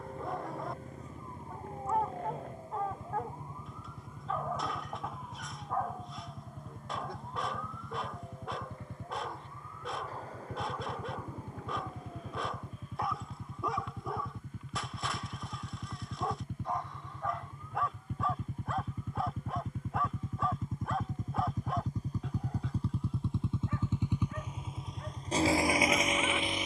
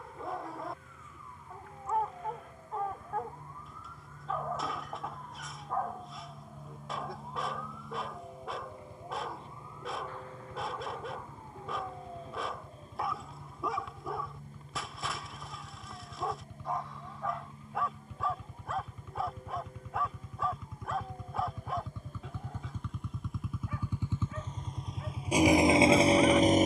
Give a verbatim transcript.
Oh.